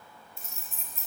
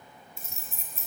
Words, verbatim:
(no speech)